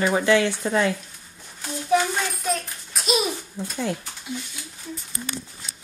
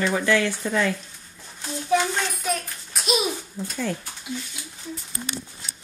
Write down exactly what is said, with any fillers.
What day is today? December thirteenth. Okay.